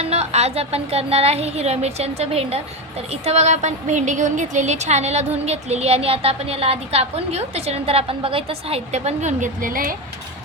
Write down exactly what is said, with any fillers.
आज आपण करणार आहे हिरव्या मिरच्यांचं भेंडं। तर इथं बघा आपण भेंडी घेऊन घेतलेली, छान याला धुवून घेतलेली आणि आता आपण याला आधी कापून घेऊ, त्याच्यानंतर आपण बघा इथं साहित्य पण घेऊन घेतलेलं आहे।